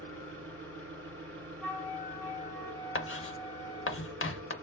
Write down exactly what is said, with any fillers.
(no speech)